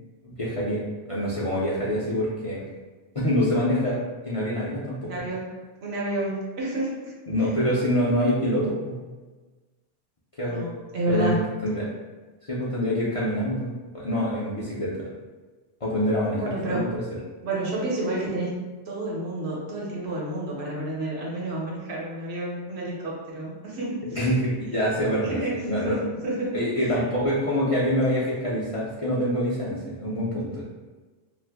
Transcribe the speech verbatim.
Viajaría, no sé cómo viajaría así porque no sé manejar y no habría aviones En tampoco. avión, en avión. No, pero si no, no hay piloto, po, ¿qué hago? No, es Lo verdad. tendré, tendré, sí, pues tendría que ir caminando, no, en bicicleta, o aprender a manejar Bueno, pero también puede ser. bueno, yo pienso igual que tenés todo el mundo, todo el tiempo del mundo para aprender, al menos a manejar un avión, un helicóptero. Ya, sí, es verdad, sí. No, no, y, y tampoco es como que alguien me vaya a fiscalizar, es que no tengo licencia, es un buen punto.